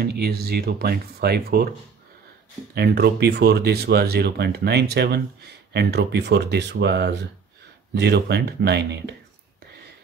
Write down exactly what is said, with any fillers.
is zero point five four. Entropy for this was zero point nine seven. Entropy for this was zero point nine eight.